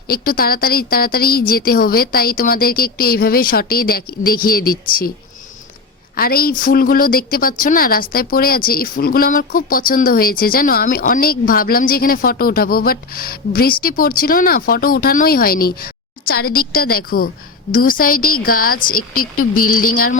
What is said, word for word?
একটু তাড়াতাড়ি তাড়াতাড়ি যেতে হবে, তাই তোমাদেরকে একটু এইভাবে শর্টেই দেখিয়ে দিচ্ছি। আর এই ফুলগুলো দেখতে পাচ্ছ না রাস্তায় পড়ে আছে, এই ফুলগুলো আমার খুব পছন্দ হয়েছে জানো। আমি অনেক ভাবলাম যে এখানে ফটো উঠাবো, বাট বৃষ্টি পড়ছিল না, ফটো উঠানোই হয়নি। চারিদিকটা দেখো, দু সাইডেই গাছ, একটু একটু বিল্ডিং, আর